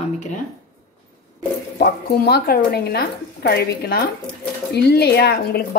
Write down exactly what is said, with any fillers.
காமிக்கிறேன். பக்குவமாக கழுவுனீங்கன்னா கழுவிக்கலாம். இல்லையா உங்களுக்கு